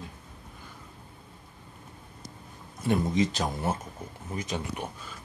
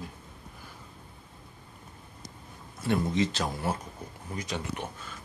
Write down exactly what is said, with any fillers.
で麦茶をうまくこう麦茶にちょっと